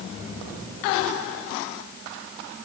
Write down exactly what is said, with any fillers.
(no speech)